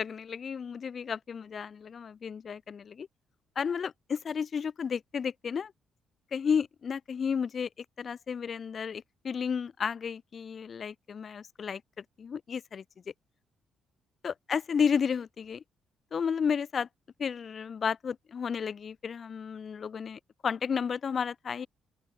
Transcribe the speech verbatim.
लगने लगी, मुझे भी काफ़ी मज़ा आने लगा, मैं भी एन्जॉय करने लगी। और मतलब इन सारी चीज़ों को देखते-देखते ना कहीं न कहीं मुझे एक तरह से मेरे अंदर एक फीलिंग आ गई कि लाइक मैं उसको लाइक करती हूँ, ये सारी चीज़ें। तो ऐसे धीरे-धीरे होती गई। तो मतलब मेरे साथ फिर बात होत होने लगी, फिर हम लोगों ने कॉन्टैक्ट नंबर तो हमारा था ही।